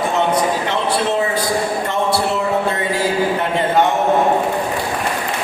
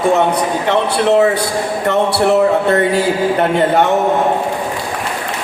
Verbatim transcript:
Ito ang City Councilors, Councilor Attorney Daniel Lau,